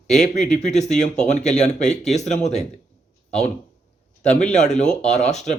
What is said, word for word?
AP deputy CM Pawan కళ్యాణ్పై case నమోదైంది. అవును, తమిళనాడులో ఆ రాష్ట్ర